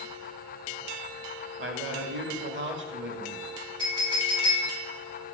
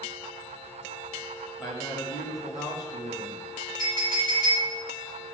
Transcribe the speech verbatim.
I've got a beautiful house to live in.